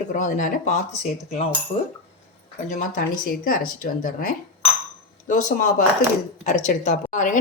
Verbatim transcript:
எடுத்துக்கிறோம், அதனால பார்த்து சேர்த்துக்கலாம். உப்பு கொஞ்சமாக தண்ணி சேர்த்து அரைச்சிட்டு வந்துடுறேன். தோசை மாவு பார்த்து இது அரைச்சி எடுத்தா பாருங்க.